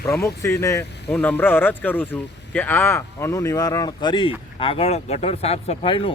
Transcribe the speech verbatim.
પ્રમુખશ્રીને હું નમ્ર અરજ કરું છું કે આ આનું નિવારણ કરી આગળ ગટર સાફ સફાઈનું